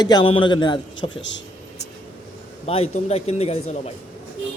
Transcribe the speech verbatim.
আমার মনে করেন সব শেষ ভাই। তোমরা কেমনি গাড়ি চালাও ভাই?